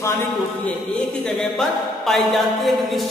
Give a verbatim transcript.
स्थानिक होती है, एक ही जगह पर पाई जाती है,